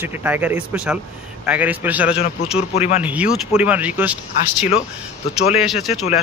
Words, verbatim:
একটি tiger special tiger স্পেশালের জন্য প্রচুর পরিমাণ হিউজ পরিমাণ রিকোয়েস্ট আসছিল, তো চলে এসেছে চলে